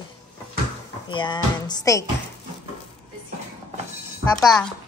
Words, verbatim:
Yan, steak. Papa.